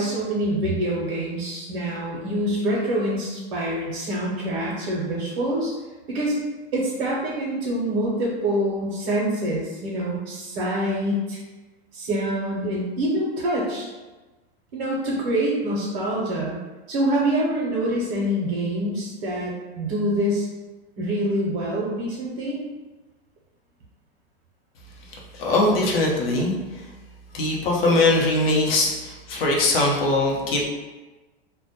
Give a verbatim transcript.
So many video games now use retro inspired soundtracks or visuals because it's tapping into multiple senses, you know, sight, sound, and even touch, you know, to create nostalgia. So, have you ever noticed any games that do this really well recently? Oh, definitely. The Pokemon remakes, for example, keep